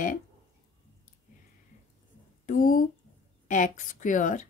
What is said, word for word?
to x square